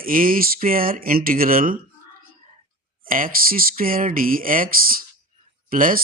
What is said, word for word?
a square integral x square dx plus